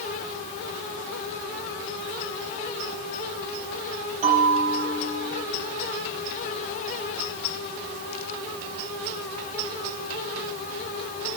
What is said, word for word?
(no speech)